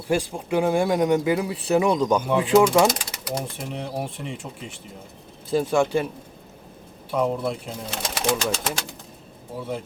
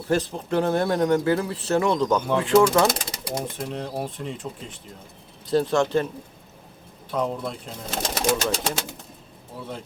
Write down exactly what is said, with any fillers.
Facebook dönemi hemen hemen benim üç sene oldu bak. üç oradan. on sene, on seneyi çok geçti ya. Sen zaten ta oradayken yani. Oradayken. Oradayken